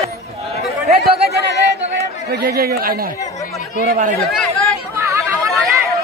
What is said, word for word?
Eh, doga jangan, eh, doga. Oke, oke, oke, ayo. Kurang parah gitu.